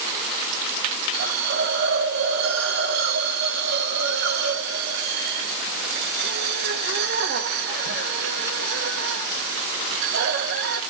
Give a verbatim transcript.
(no speech)